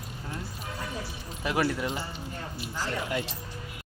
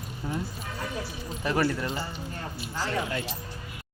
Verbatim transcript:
ಹಾಂ ತಗೊಂಡಿದ್ರಲ್ಲ, ಸರಿ ಆಯ್ತು.